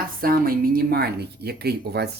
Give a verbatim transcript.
а самий мінімальний, який у вас